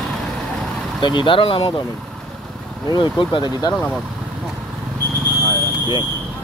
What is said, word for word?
Te quitaron la moto, amigo. Amigo, disculpa, te quitaron la moto. No. Ah, bien.